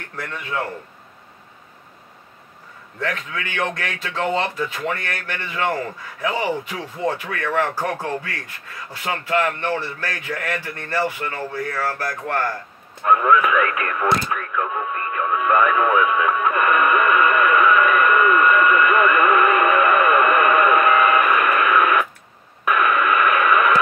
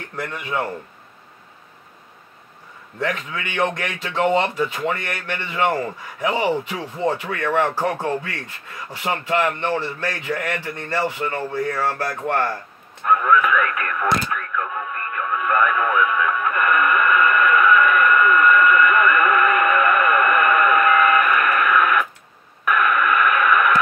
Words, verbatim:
eight minute zone. Next video gate to go up, the twenty-eight minute zone. Hello, two four three around Cocoa Beach, sometime known as Major Anthony Nelson over here. I'm back quiet. Unless eighteen forty-three Cocoa Beach on the side and listening.